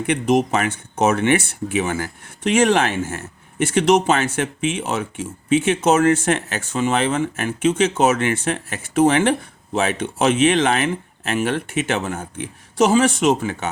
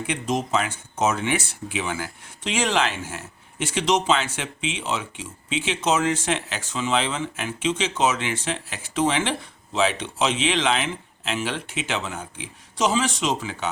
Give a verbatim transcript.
के दो पॉइंट्स के कोऑर्डिनेट्स गिवन है। तो ये लाइन है, इसके दो पॉइंट्स है P और Q। P के कोऑर्डिनेट्स हैं x one Y one and Q के कोऑर्डिनेट्स हैं x to and Y to और ये लाइन एंगल थीटा बनाती है। तो हमें स्लोप निकालना